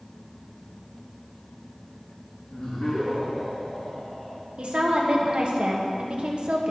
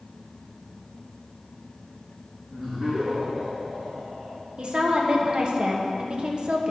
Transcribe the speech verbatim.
He saw a midnight set, and became silken.